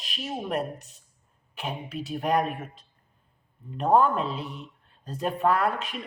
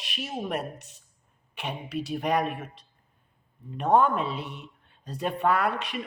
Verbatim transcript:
humans can be devalued. Normally, the function